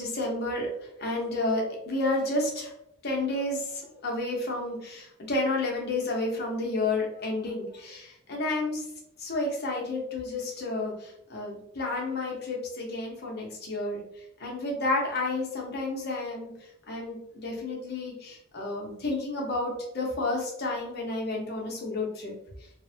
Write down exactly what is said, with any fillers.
December, and uh, we are just ten days away from ten or eleven days away from the year ending, and I am s- so excited to just uh, uh, plan my trips again for next year. And with that, I sometimes am I'm definitely uh, thinking about the first time when I went on a solo trip.